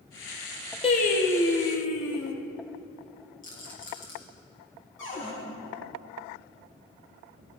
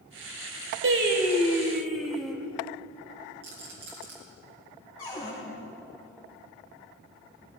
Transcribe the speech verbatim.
(no speech)